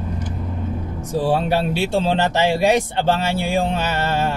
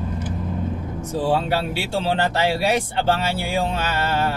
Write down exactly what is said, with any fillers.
So hanggang dito muna tayo guys. Abangan nyo yung uh,